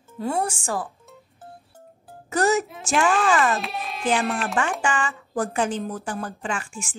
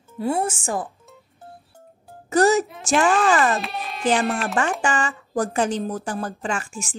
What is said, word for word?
nguso. Good job! Kaya mga bata, huwag kalimutang mag-practice